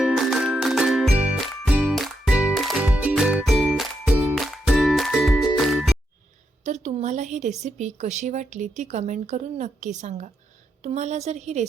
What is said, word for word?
तर तुम्हाला ही रेसिपी कशी वाटली ती कमेंट करून नक्की सांगा। तुम्हाला जर ही रेसिपी